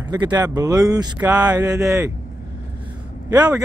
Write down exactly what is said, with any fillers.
Look at that blue sky today. Yeah, we got